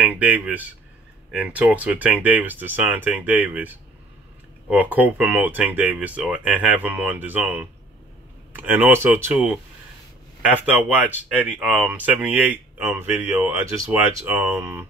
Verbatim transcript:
Tank Davis, in talks with Tank Davis to sign Tank Davis, or co-promote Tank Davis, or and have him on DAZN. And also too, after I watched Eddie um seventy-eight um video, I just watched um